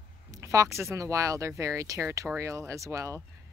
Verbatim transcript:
Foxes in the wild are very territorial as well.